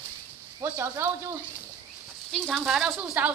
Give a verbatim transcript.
我小时候就经常爬到树梢。